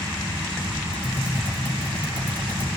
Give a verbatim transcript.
(no speech)